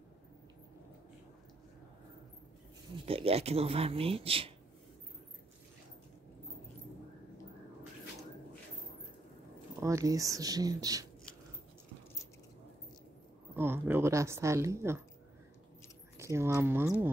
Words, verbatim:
Vou pegar aqui novamente. Olha isso, gente. Ó, meu braço tá ali, ó. Aqui é uma mão, ó.